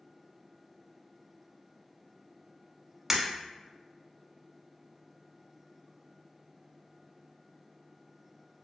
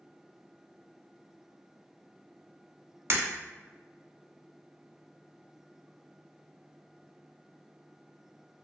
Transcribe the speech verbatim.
(no speech)